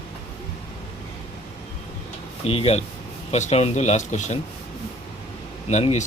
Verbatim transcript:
ಈಗ first ರೌಂಡ್ದು last question. ನನಗೆ